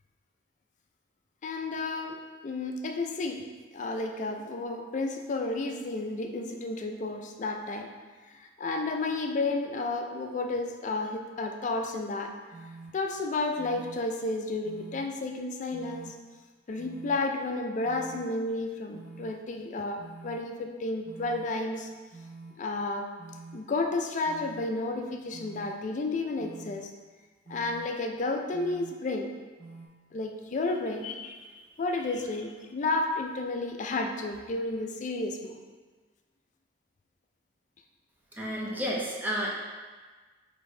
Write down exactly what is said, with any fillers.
And uh, mm, if we see, uh, like uh, our principal reads the in- incident reports that time, and uh, my brain, uh, what is uh, his- uh, thoughts in that? Thoughts about life choices during a ten second silence, reply to an embarrassing memory from twenty, uh, twenty fifteen twelve times, uh, got distracted by notification that didn't even exist, and like a Gautami's brain, like your brain, what it is doing, laughed internally at joke during the serious moment. And yes, uh,